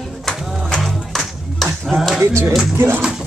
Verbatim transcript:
Nah, cuekin.